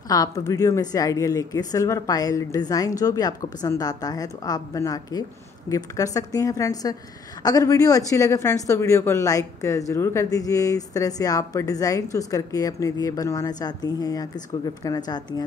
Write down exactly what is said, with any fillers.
आप वीडियो में से आइडिया लेके सिल्वर पायल डिज़ाइन जो भी आपको पसंद आता है तो आप बना के गिफ्ट कर सकती हैं फ्रेंड्स। अगर वीडियो अच्छी लगे फ्रेंड्स तो वीडियो को लाइक ज़रूर कर दीजिए। इस तरह से आप डिज़ाइन चूज़ करके अपने लिए बनवाना चाहती हैं या किसी को गिफ्ट करना चाहती हैं